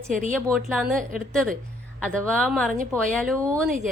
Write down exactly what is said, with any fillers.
ചെറിയ ബോട്ടിലാണ് എടുത്തത്. അഥവാ മറിഞ്ഞു പോയാലോ എന്ന് വിചാരിച്ചു.